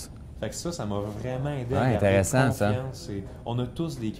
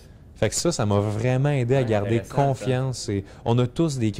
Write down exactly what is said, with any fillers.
Fait que ça, ça m'a vraiment aidé ouais, à garder confiance. Et on a tous des